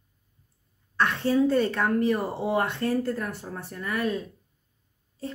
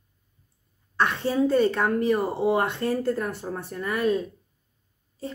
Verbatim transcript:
agente de cambio o agente transformacional, es